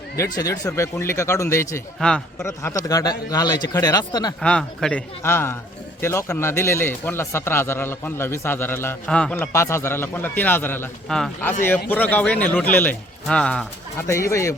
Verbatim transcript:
दीडशे दीडशे रुपये कुंडलिका काढून द्यायचे. हा परत हातात घाटा घालायचे खडे असतं ना. हा खडे हा ते लोकांना दिलेले, कोणाला सतरा हजाराला, कोणाला वीस हजाराला, कोणाला पाच हजाराला, कोणाला तीन हजाराला. हा असं पुरं गाव याने लुटलेलं आहे. हा आता ही बाई